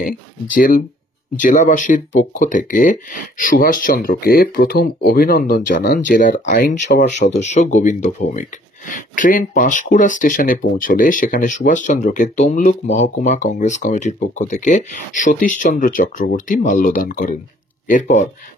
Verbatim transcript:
Jail জেলাবাসীর পক্ষ থেকে সুভাষচন্দ্রকে প্রথম অভিনন্দন জানান জেলার আইনসভার সদস্য গোবিন্দ ভৌমিক। ট্রেন পাঁশকুড়া স্টেশনে পৌঁছলে সেখানে সুভাষচন্দ্রকে তমলুক মহকুমা কংগ্রেস কমিটির পক্ষ থেকে সতীশচন্দ্র চক্রবর্তী মাল্যদান করেন। এরপর